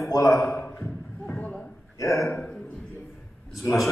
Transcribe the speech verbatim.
Bola. Yeah. It's gonna show